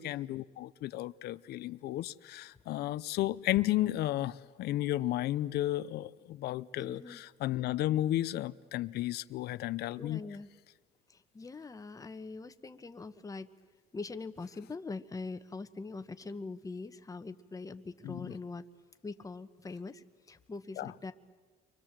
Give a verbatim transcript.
can do both without uh, feeling force. Uh, so, anything uh, in your mind uh, about uh, another movies? Uh, then please go ahead and tell Yeah, me. yeah. Yeah, I was thinking of like Mission Impossible. Like I, I was thinking of action movies, how it play a big role in what we call famous movies like that.